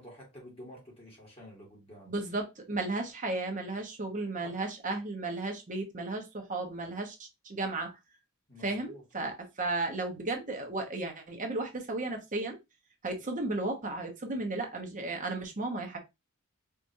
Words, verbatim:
حتى بده مرته تعيش عشانه لقدام. بالضبط، ما لهاش حياة، ما لهاش شغل، ما آه. لهاش أهل، ما لهاش بيت، ما لهاش صحاب، ما لهاش جامعة، فاهم؟ ف... مظبوط. فلو بجد و... يعني قابل واحدة سوية نفسيا هيتصدم بالواقع، هيتصدم ان لا، مش انا مش ماما يا حبيبي.